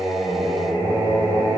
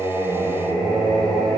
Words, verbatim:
(no speech)